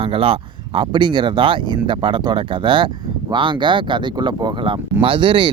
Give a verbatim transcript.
வாங்களா அப்படிங்கிறதா இந்த படத்தோட கதை. வாங்க கதைக்குள்ளே போகலாம். மதுரை